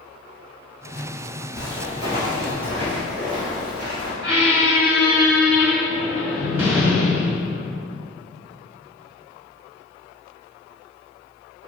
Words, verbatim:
(no speech)